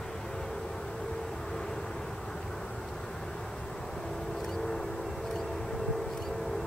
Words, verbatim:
(no speech)